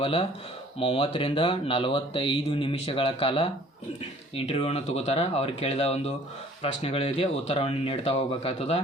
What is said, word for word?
ಕೇವಲ ಮೂವತ್ತರಿಂದ ನಲವತ್ತೈದು ನಿಮಿಷಗಳ ಕಾಲ ಇಂಟರ್ವ್ಯೂವನ್ನು ತಗೋತಾರೆ. ಅವ್ರು ಕೇಳಿದ ಒಂದು ಪ್ರಶ್ನೆಗಳಿಗೆ ಉತ್ತರವನ್ನು ನೀಡ್ತಾ ಹೋಗಬೇಕಾಗ್ತದೆ.